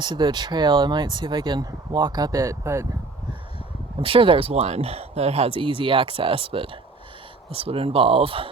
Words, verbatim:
to the trail. I might see if I can walk up it, but I'm sure there's one that has easy access, but this would involve